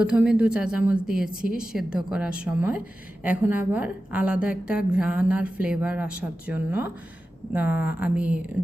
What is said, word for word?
প্রথমে দু চা চামচ দিয়েছি সেদ্ধ করার সময়, এখন আবার আলাদা একটা ঘ্রাণ আর ফ্লেভার আসার জন্য আমি